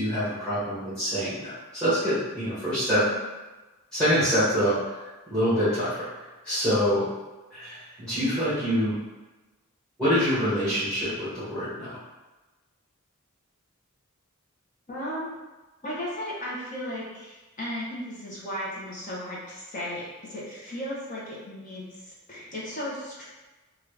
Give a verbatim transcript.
you have a problem with saying that. So that's good. You know, first step. Second step, though, a little bit tougher. So, do you feel like you, what is your relationship with the word no? Well, like I said, I feel like, and I think this is why it's almost so hard to say, is it feels like it needs, it's so